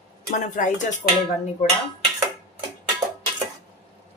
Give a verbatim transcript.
మనం ఫ్రై చేసుకోవాలి ఇవన్నీ కూడా.